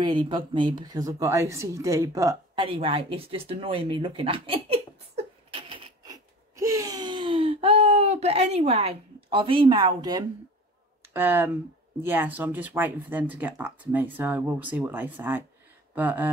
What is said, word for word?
really bug me because I've got O C D, but anyway, it's just annoying me looking at it. Oh, but anyway, I've emailed him. Um, yeah, so I'm just waiting for them to get back to me, so we'll see what they say. But um,